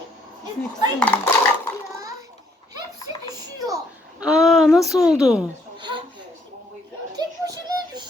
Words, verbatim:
Ay, ya. Hepsi düşüyor. Aa, nasıl oldu? Ha, tek başına düşüyor.